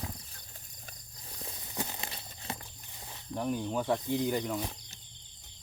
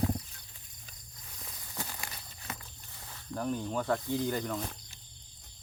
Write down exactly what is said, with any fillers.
ดังนี้หัวสักกี้ดีเลยพี่น้อง